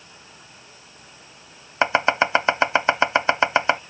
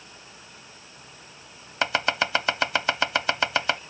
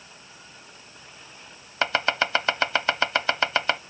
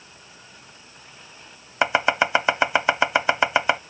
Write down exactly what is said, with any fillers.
(no speech)